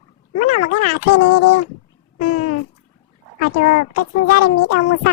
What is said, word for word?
muna magana a kai ne dai. Hmm. Wato, kacin jarumi ɗan Musa